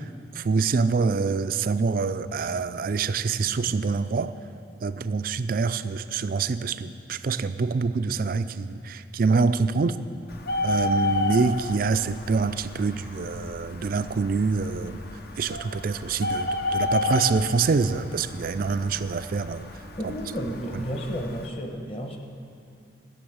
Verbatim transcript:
Il faut aussi avoir, euh, savoir euh, à- aller chercher ses sources au bon endroit euh, pour ensuite derrière se, se lancer parce que je pense qu'il y a beaucoup, beaucoup de salariés qui, qui aimeraient entreprendre, euh, mais qui a cette peur un petit peu du, euh, de l'inconnu euh, et surtout peut-être aussi de, de- de la paperasse française parce qu'il y a énormément de choses à faire euh, quand on lance. Non, bien sûr, bien sûr, bien sûr.